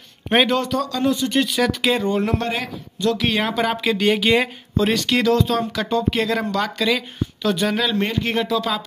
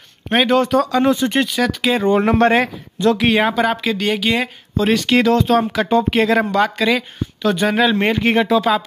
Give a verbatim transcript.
वही दोस्तों अनुसूचित क्षेत्र के रोल नंबर है जो कि यहाँ पर आपके दिए गए हैं। और इसकी दोस्तों हम कट ऑफ की अगर हम बात करें तो जनरल मेल की कट ऑफ आप